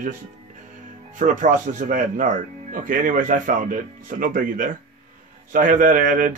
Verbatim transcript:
just for the process of adding art. Okay, anyways, I found it, so no biggie there. So I have that added.